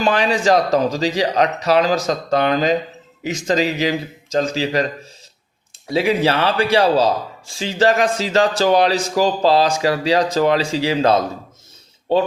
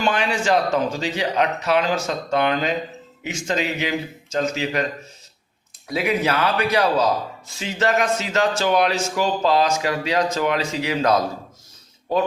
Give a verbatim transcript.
Minus जाता हूँ तो देखिए अट्ठानवे और सत्तानवे इस तरह की गेम चलती है फिर। लेकिन यहाँ पे क्या हुआ, सीधा का सीधा चौवालीस को पास कर दिया, चौवालीस की गेम डाल दी। और